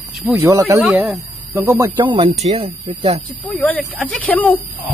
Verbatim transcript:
chỉ bùi gió là cái gì á, nó có một trong mình thiệt, chứ cha. Chỉ bùi gió là, à chứ khéo mu.